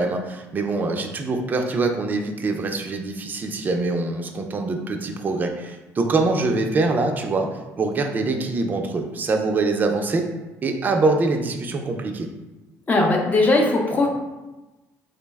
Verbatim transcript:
Mais bon, heu, j'ai toujours peur, tu vois, qu'on évite les vrais sujets difficiles si jamais on on se contente de petits progrès. Donc comment je vais faire là, tu vois, pour garder l'équilibre entre savourer les avancées et aborder les discussions compliquées? Alors, bah, déjà, il faut pro